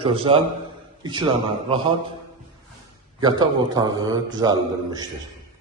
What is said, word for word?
Gözəl, iki dənə rahat yataq otağı düzəldilmişdir.